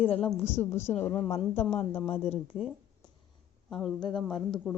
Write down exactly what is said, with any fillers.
இதெல்லாம் புசு புசுன்னு ஒரு மாதிரி மந்தமாக அந்த மாதிரி இருக்குது. அவளுக்கு தான் மருந்து கொடு